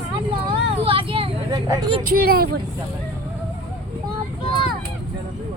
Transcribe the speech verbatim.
तू आगे ये छीड़ा है